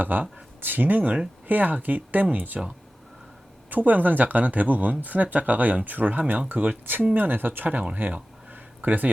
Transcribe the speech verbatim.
진행을 해야 하기 때문이죠. 초보 영상 작가는 대부분 스냅 작가가 연출을 하면 그걸 측면에서 촬영을 해요. 그래서